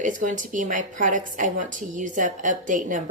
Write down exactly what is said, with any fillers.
is going to be my products I want to use up update number.